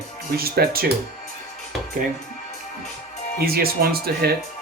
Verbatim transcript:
We just bet two. Okay? Easiest ones to hit